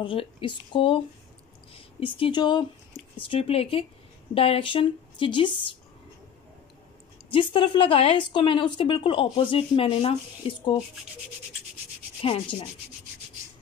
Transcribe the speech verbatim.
और इसको इसकी जो स्ट्रिप लेके डायरेक्शन कि जिस जिस तरफ लगाया इसको मैंने उसके बिल्कुल ऑपोजिट मैंने ना इसको खींचना है।